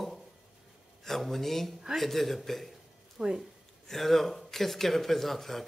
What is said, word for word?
harmonie ouais. et de paix. Oui. Et alors, qu'est-ce qui représente la